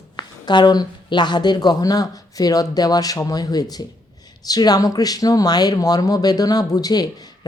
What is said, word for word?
কারণ লাহাদের গহনা ফেরত দেওয়ার সময় হয়েছে। শ্রীরামকৃষ্ণ মায়ের মর্মবেদনা বুঝে